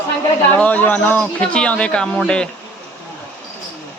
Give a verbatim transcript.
ਲੋ ਜਵਾਨੋ ਖਿੱਚੀ ਆਉਂਦੇ ਕੰਮ ਮੁੰਡੇ।